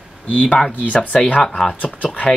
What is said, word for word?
二百二十四克嚇，足足輕